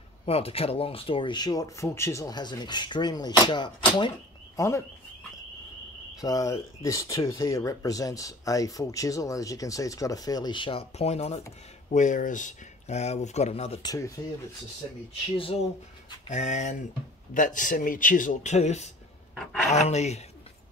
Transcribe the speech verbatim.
Well, to cut a long story short, full chisel has an extremely sharp point on it. So this tooth here represents a full chisel. As you can see, it's got a fairly sharp point on it, whereas uh, we've got another tooth here that's a semi-chisel, and that semi-chisel tooth only